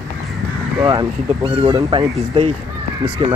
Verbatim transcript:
तो हामी सिधै पोखरीबाट पनि पानी भिज्दै निस्क्यौँ।